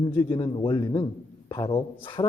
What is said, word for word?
움직이는 원리는 바로 사람